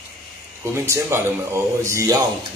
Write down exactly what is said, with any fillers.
我们肩膀的门哦，一样。